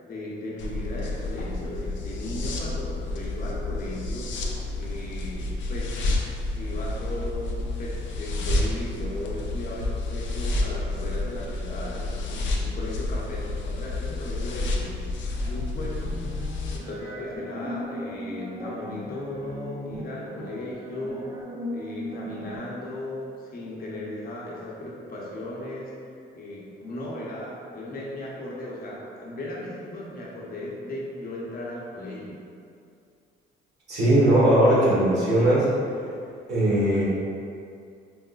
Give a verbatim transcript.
de, de actividades forenses, este niño cuando pues, va al colegio, eh, pues iba todo pues, de colegio, yo estudiaba los colegios a las carreras de la ciudad, un colegio café, otra vez un colegio de un pueblo, entonces pues era eh, tan bonito ir al colegio, eh, caminando, sin tener esa, esas preocupaciones, eh, no era, me, me acordé, o sea, al ver a mis hijos me acordé de yo entrar al colegio. Sí, no, ahora que lo mencionas, eh,